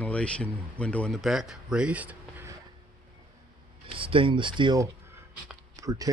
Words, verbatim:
Ventilation window in the back raised. Stainless steel protect